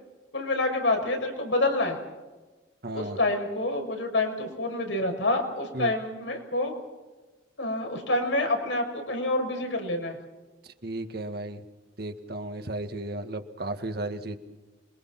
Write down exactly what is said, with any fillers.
कुल मिला के बात ये तेरे को बदलना है। उस हाँ। टाइम को, वो जो टाइम तू फोन में दे रहा था, उस हम्म। टाइम में को अ, उस टाइम में अपने आप को कहीं और बिजी कर लेना है। ठीक है भाई, देखता हूँ ये सारी चीजें, मतलब काफी सारी चीज